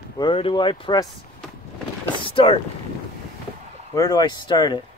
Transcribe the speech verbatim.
Where do I press the start? Where do I start it?